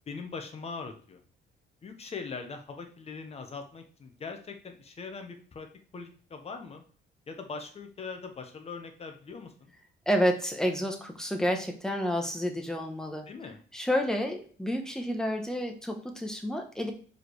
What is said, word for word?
benim başımı ağrıtıyor. Büyük şehirlerde hava kirliliğini azaltmak için gerçekten işe yarayan bir pratik politika var mı? Ya da başka ülkelerde başarılı örnekler biliyor musun? Evet, egzoz kokusu gerçekten rahatsız edici olmalı. Değil mi? Şöyle, büyük şehirlerde toplu taşıma